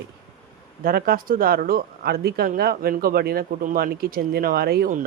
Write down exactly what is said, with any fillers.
దరఖాస్తుదారుడు ఆర్థికంగా వెనుకబడిన కుటుంబానికి చెందినవారై ఉండాలి.